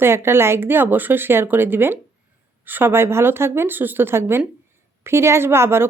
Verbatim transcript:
তো একটা লাইক দিয়ে অবশ্যই শেয়ার করে দিবেন। সবাই ভালো থাকবেন, সুস্থ থাকবেন। ফিরে আসবো আবারও